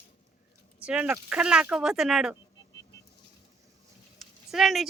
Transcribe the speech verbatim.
చూడండి ఒక్కడు లాక్కోబోతున్నాడు చూడండి